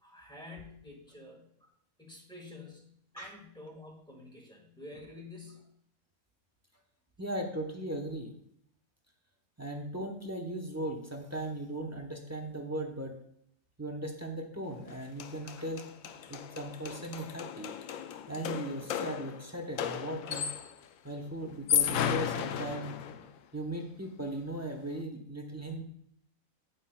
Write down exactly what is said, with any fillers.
hand gesture, expressions, and tone of communication. Do you agree with this? Yeah, I totally agree. And tone play a huge role. Sometimes you don't understand the word, but you understand the tone, and you can tell if some person is happy, angry, or sad, excited, or what while food. Because you know, sometimes you meet people, you know a very little hint